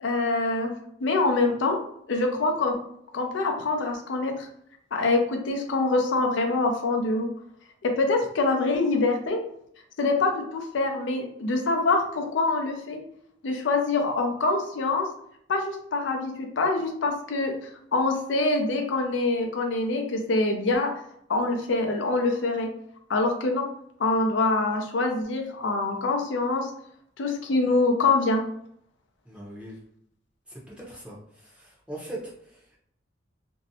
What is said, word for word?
Heu, mais en même temps, je crois qu'on qu'on peut apprendre à se connaître, à écouter ce qu'on ressent vraiment au fond de nous et peut-être que la vraie liberté, ce n'est pas de tout faire, mais de savoir pourquoi on le fait, de choisir en conscience, pas juste par habitude, pas juste parce qu'on sait dès qu'on est qu'on est né que c'est bien, on le fait on le ferait. Alors que non, on doit choisir en conscience tout ce qui nous convient. Bah oui, c'est peut-être ça. En fait,